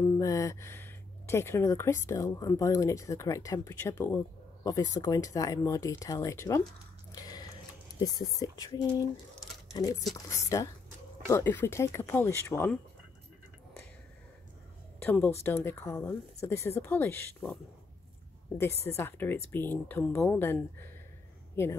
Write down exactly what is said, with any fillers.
I'm uh, taking another crystal and boiling it to the correct temperature, but we'll obviously go into that in more detail later on. This is citrine and it's a cluster, but if we take a polished one, tumblestone they call them, so this is a polished one. This is after it's been tumbled and, you know,